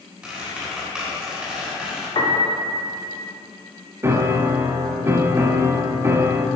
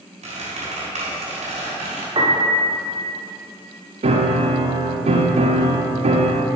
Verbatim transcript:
(no speech)